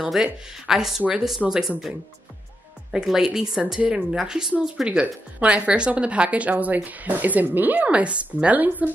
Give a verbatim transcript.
smelled it. I swear this smells like something. Like lightly scented, and it actually smells pretty good. When I first opened the package, I was like, is it me or am I smelling something?